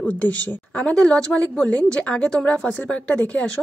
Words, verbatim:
উদ্দেশ্যে। আমাদের লজ মালিক বললেন যে আগে তোমরা ফসিল পার্কটা দেখে আসো,